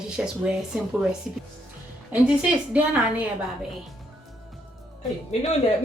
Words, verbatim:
delicious way simple recipe. And this is then I near baby. Hey, me know that.